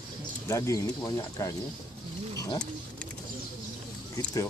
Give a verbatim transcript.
Daging ni kebanyakan ya. Ha? Kita